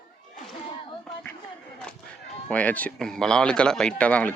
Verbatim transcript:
போயாச்சு. ரொம்பலாம் அழுக்கலை, லைட்டாக தான் அழுக்கு.